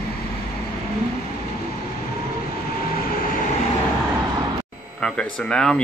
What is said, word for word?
Okay, so now I'm